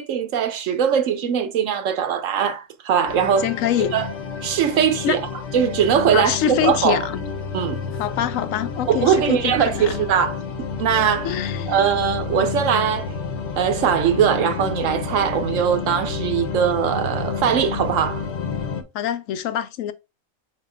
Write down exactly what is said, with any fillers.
定在十个问题之内尽量的找到答案，好吧？然后先可以是非题啊，就是只能回答是非题啊。嗯，好吧，好吧，我不会给你任何提示的。那呃，我先来呃想一个，然后你来猜，我们就当是一个范例，好不好？好的，你说吧，现在。